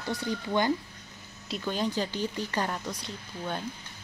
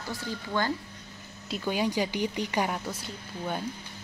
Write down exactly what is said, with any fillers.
ratus ribuan digoyang jadi tiga ratus ribuan.